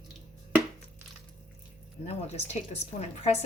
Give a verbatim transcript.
And then we'll just take the spoon and press